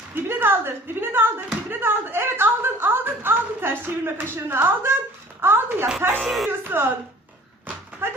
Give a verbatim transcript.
Dibine daldır. Dibine daldır. Dibine daldır. Evet aldın. Aldın. Aldın. Ters çevirme kaşığını. Aldın. Aldın ya. Ters çeviriyorsun.